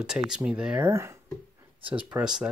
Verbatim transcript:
It takes me there. It says press that.